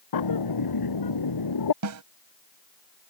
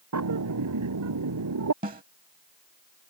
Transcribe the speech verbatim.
(no speech)